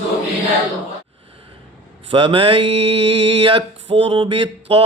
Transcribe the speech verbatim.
فمن يكفر بالطاغوت